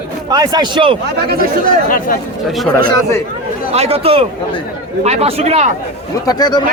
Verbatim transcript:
আয় চারশো চারশো টাকা আয় কত আয় পাঁচশো কিনা